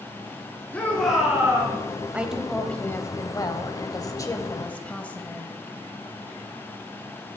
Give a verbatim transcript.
I do hope he has been well and as cheerful as possible.